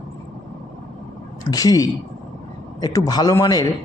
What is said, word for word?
ঘি একটু ভালো মানের